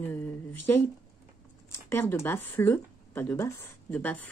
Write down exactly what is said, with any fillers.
une vieille paire de baffes, pas de baffes, de baffes